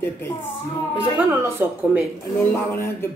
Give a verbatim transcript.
È pessimo. Questo qua non lo so com'è. Non lava neanche